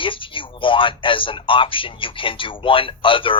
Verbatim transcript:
if you want, as an option, you can do one other